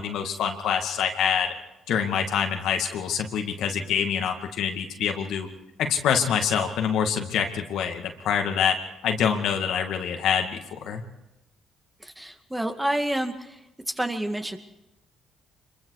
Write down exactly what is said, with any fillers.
the most fun classes I had during my time in high school simply because it gave me an opportunity to be able to express myself in a more subjective way that prior to that I don't know that I really had had before. Well, I um, it's funny you mentioned